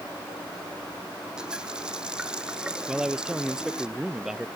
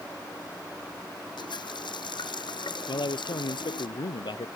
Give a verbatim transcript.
Well, I was telling Inspector Groom about her